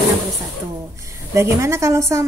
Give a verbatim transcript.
enam puluh satu. Bagaimana kalau sama